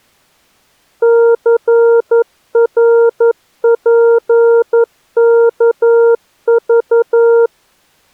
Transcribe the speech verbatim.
(no speech)